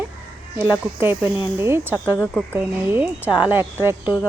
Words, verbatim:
ఇలా కుక్ అయిపోయినాయండి, చక్కగా కుక్ అయినాయి, చాలా అట్రాక్టివ్గా